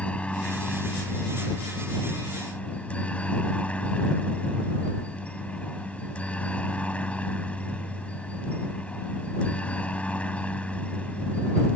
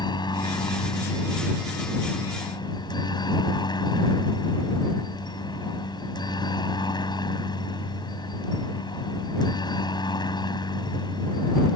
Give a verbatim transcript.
(no speech)